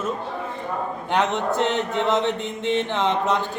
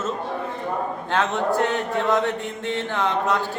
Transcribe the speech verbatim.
এক হচ্ছে যেভাবে দিন দিন প্লাস্টিক